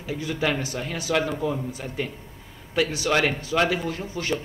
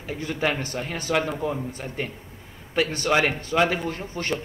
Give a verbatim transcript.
الجزء الثاني من السؤال. هنا السؤال ده مكون من مسألتين. طيب من سؤالين، السؤال ده فيه شنو؟ فيه